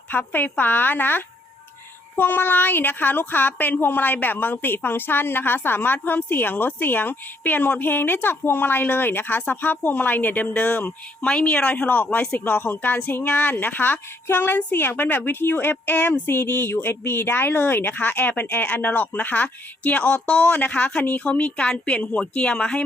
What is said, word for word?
พับไฟฟ้านะพวงมาลัยนะคะลูกค้าเป็นพวงมาลัยแบบมัลติฟังก์ชันนะคะสามารถเพิ่มเสียงลดเสียงเปลี่ยนโหมดเพลงได้จากพวงมาลัยเลยนะคะสภาพพวงมาลัยเนี่ยเดิมๆไม่มีรอยถลอกรอยสึกหรอของการใช้งานนะคะเครื่องเล่นเสียงเป็นแบบวิทยุ เอฟ เอ็ม ซี ดี ยู เอส บี ได้เลยนะคะแอร์เป็นแอร์อนาล็อกนะคะเกียร์ออโต้นะคะคันนี้เขามีการเปลี่ยนหัวเกียร์มาให้